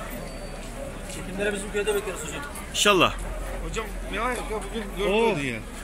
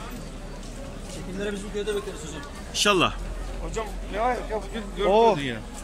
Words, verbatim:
Çekimlere bizim köyde bekliyoruz hocam. İnşallah. Hocam ya bugün görmüyordu yine.